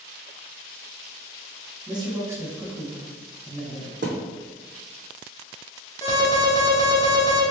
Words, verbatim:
Mister Bookster quickly admitted it.